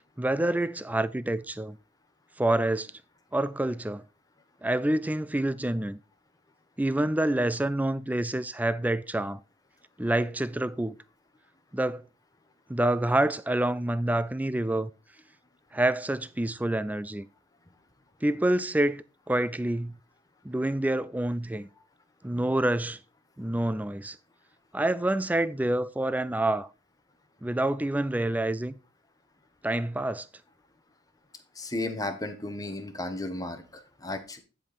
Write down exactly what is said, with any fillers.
Whether it's architecture, forest, or culture, everything feels genuine. Even the lesser known places have that charm, like Chitrakoot. The, the ghats along Mandakini River have such peaceful energy. People sit quietly, doing their own thing. No rush, no noise. I once sat there for an hour without even realizing time passed. Same happened to me in Kanjurmarg, actually.